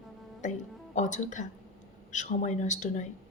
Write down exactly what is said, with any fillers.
তাই অযথা সময় নষ্ট নয়।